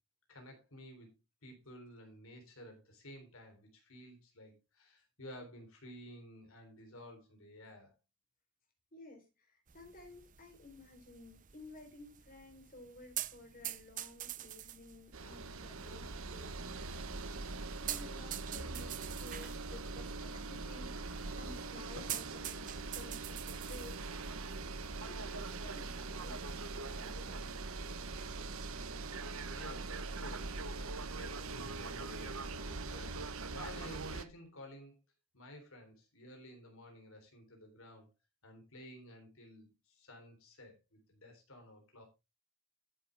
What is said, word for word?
connect me with people and nature at the same time, which feels like you have been freeing and dissolves in the air. Yes, sometimes I imagine inviting friends over for a long evening after a long day. The laughter mixes with the sitting on small items from the street and the sound of rain in the background. I imagine calling my friends early in the morning, rushing to the ground and playing until sunset with the dust on our clothes.